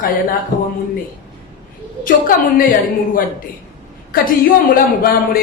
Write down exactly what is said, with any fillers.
kaya n'akawa munne kyokka munne yali mulwadde kati ye omulamu baamule